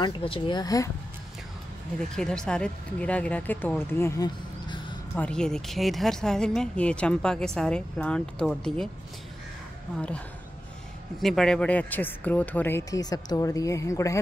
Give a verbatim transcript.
Plant बच गया है। ये देखिए इधर सारे गिरा गिरा के तोड़ दिए हैं। और ये देखिए इधर सारे में ये चंपा के सारे प्लांट तोड़ दिए और इतने बड़े बड़े अच्छे से ग्रोथ हो रही थी, सब तोड़ दिए हैं। गुड़हल